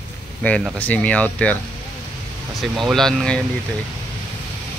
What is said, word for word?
dahil naka semi outer kasi maulan ngayon dito eh.